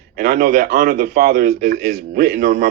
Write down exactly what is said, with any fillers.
And I know that honor the Father is, is, is written on my